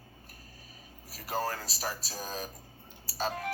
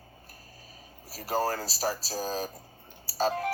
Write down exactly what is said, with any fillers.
We could go in and start to up